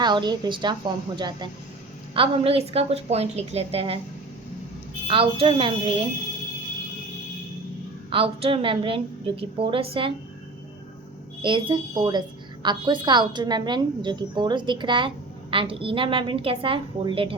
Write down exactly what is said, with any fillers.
और ये Crysta form हो जाता है। अब हम लोग इसका कुछ पॉइंट लिख लेते हैं। आउटर मेम्ब्रेन, आउटर मेम्ब्रेन जो कि पोरस है, इज पोरस। आपको इसका आउटर मेम्ब्रेन जो कि पोरस दिख रहा है, एंड इनर मेम्ब्रेन कैसा है, फोल्डेड है।